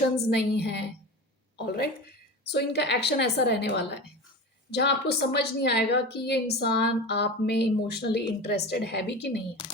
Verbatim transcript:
Actions नहीं हैं, alright. सो इनका एक्शन ऐसा रहने वाला है जहाँ आपको समझ नहीं आएगा कि ये इंसान आप में इमोशनली इंटरेस्टेड है भी कि नहीं है।